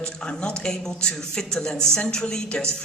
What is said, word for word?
I'm not able to fit the lens centrally. There's